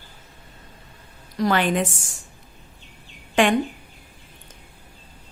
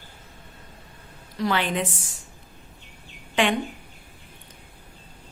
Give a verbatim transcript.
minus ten